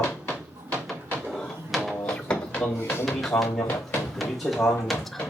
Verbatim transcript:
어, 어떤 공기 저항력 같은 그 유체 저항력